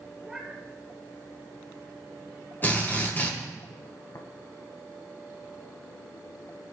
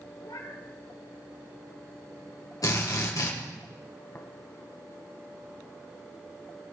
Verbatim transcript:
(no speech)